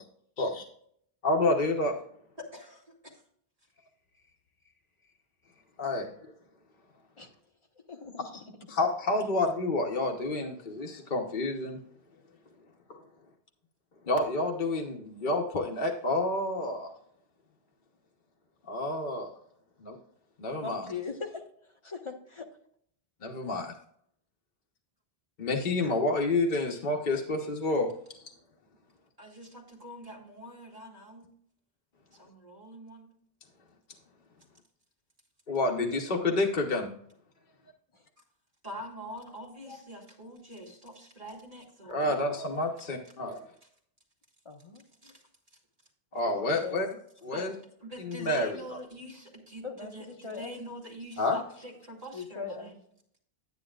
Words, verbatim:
坐，好，坐，这个坐。哎，好好多nu ja det är ju en risikokonfusion. Ja, ja det är en ja på en app. Åh. Åh. No, never mind. Never mind. Mahima, what are you doing? Smoking a spliff as well? I just had to go and get more right now. So I'm rolling one. What, did you suck a dick again? Bang on, obviously I told you, stop spreading it though. Ah, that's a mad thing. Ah. Uh-huh. Oh, where, where, where in Mary? Know that you, do, you, do, do, do they know that you sucked dick for Buster money?